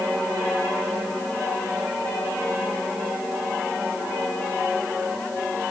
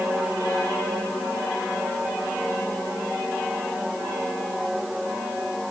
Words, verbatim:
(no speech)